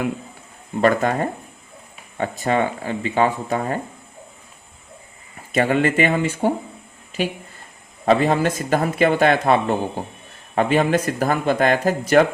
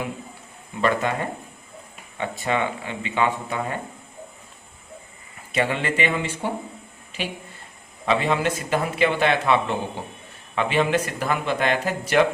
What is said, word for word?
बढ़ता है, अच्छा विकास होता है। क्या कर लेते हैं हम इसको, ठीक। अभी हमने सिद्धांत क्या बताया था आप लोगों को, अभी हमने सिद्धांत बताया था जब